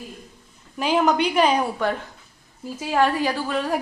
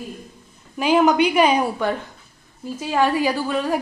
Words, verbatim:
नहीं, हम अभी गए हैं ऊपर, नीचे यहाँ से यदु बोल रहा था